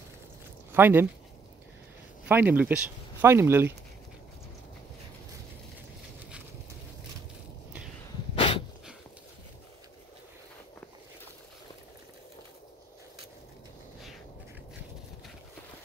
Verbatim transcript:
Find him. Find him, Lucas. Find him, Lily.